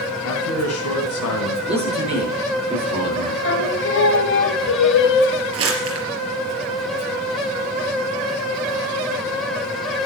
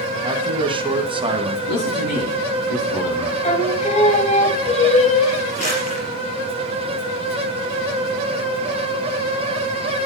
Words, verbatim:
After a short silence, listen to me. Please pull it back.